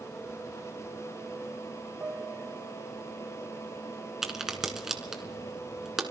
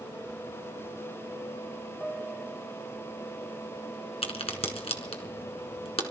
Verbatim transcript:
(no speech)